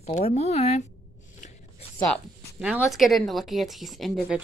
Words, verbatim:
Four more. So, now let's get into looking at these individual